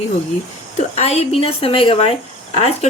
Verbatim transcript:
होगी। तो आइए बिना समय गवाए आज का